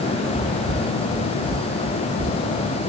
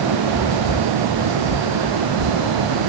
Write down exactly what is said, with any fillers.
(no speech)